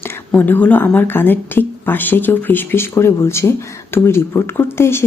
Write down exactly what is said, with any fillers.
মনে হলো আমার কানের ঠিক পাশে কেউ ফিসফিস করে বলছে, তুমি রিপোর্ট করতে এসে